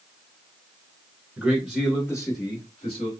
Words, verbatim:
The great zeal of the city facilitated